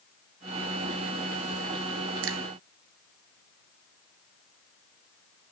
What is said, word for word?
(no speech)